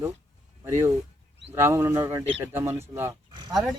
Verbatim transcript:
మరియు గ్రామంలో ఉన్నటువంటి పెద్ద మనుషుల